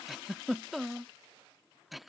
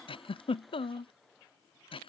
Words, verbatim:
(no speech)